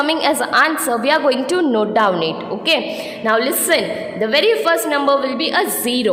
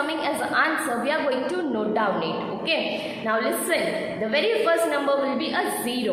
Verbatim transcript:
coming as an answer, we are going to note down it. Okay, now listen, the very first number will be a zero.